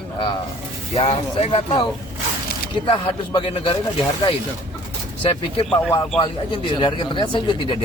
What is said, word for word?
Uh, ya saya nggak tahu. Kita harus sebagai negara ini dihargai. Saya pikir Pak Wali aja yang tidak dihargai. Ternyata saya juga tidak dihargai.